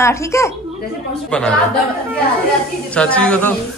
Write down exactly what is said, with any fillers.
ठीक है बना चाची को तो